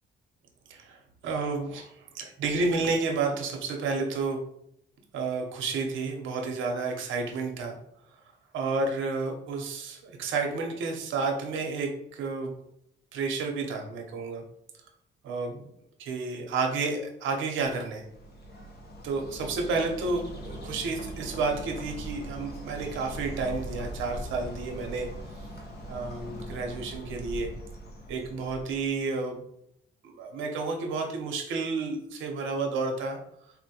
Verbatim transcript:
अ, degree मिलने के बाद तो सबसे पहले तो अ, खुशी थी, बहुत ही ज़्यादा एक्साइटमेंट था और उस एक्साइटमेंट के साथ में एक प्रेशर भी था मैं कहूँगा अ, कि आगे आगे क्या करना है? तो सबसे पहले तो खुशी इस इस बात की थी कि हम मैंने काफ़ी टाइम दिया, चार साल दिए मैंने अ, ग्रेजुएशन के लिए। एक बहुत ही अ, मैं कहूँगा कि बहुत ही मुश्किल से भरा हुआ दौर था।